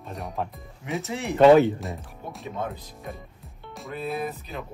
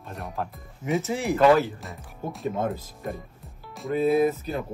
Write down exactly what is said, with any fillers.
パジャマパンツ。めっちゃいい。かわいいよね。ポッケもあるし、しっかり。これ好きな子